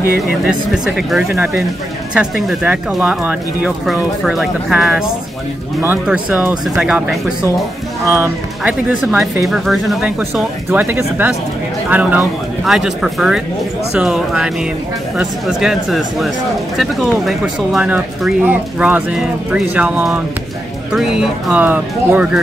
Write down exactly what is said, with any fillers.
In this specific version, I've been testing the deck a lot on E D O Pro for like the past month or so since I got Vanquish Soul. Um, I think this is my favorite version of Vanquish Soul. Do I think it's the best? I don't know. I just prefer it. So I mean, let's let's get into this list. Typical Vanquish Soul lineup: three Rosin, three Xiaolong, three uh, Borger.